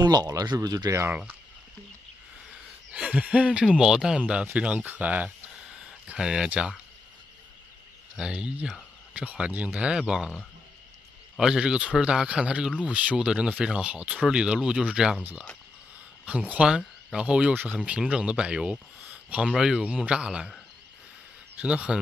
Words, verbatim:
老了是不是就这样了？这个毛蛋蛋非常可爱，看人家家，哎呀，这环境太棒了！而且这个村儿，大家看它这个路修的真的非常好，村里的路就是这样子的，很宽，然后又是很平整的柏油，旁边又有木栅栏，真的很。